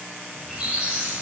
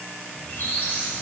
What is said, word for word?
(no speech)